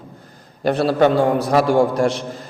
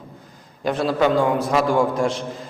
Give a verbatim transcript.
Я вже, напевно, вам згадував теж